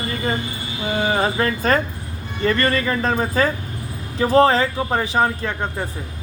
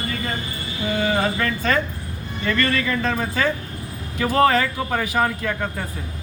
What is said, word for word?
जी के हस्बैंड थे, ये भी उन्हीं के अंडर में थे कि वो हेड को परेशान किया करते थे।